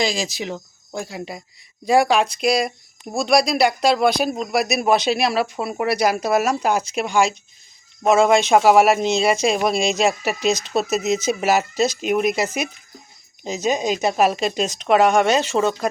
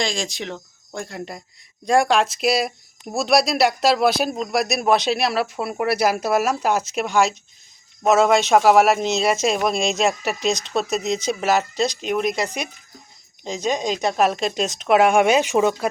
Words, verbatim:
হয়ে গেছিলো ওইখানটায়। যাই হোক আজকে বুধবার দিন ডাক্তার বসেন, বুধবার দিন বসেনি, আমরা ফোন করে জানতে পারলাম। তো আজকে ভাই বড় ভাই সকালবেলা নিয়ে গেছে এবং এই যে একটা টেস্ট করতে দিয়েছে, ব্লাড টেস্ট, ইউরিক অ্যাসিড। এই যে এইটা কালকে টেস্ট করা হবে সুরক্ষা